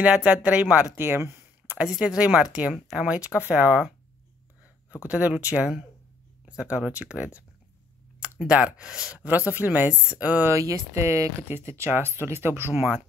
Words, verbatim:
Dimineața trei martie. Azi este trei martie. Am aici cafeaua făcută de Lucian Zacaroci, cred. Dar vreau să filmez. Este, cât este ceasul? Este opt jumate.